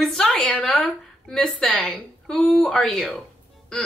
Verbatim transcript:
It's Diana, Miss Thang. Who are you?